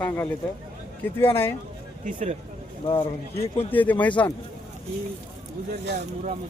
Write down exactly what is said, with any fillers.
सांगाल इथं किती वेळ आहे? तिसरं. बरं, ही कोणती येते? म्हैसान ही गुजर मुरामध्ये.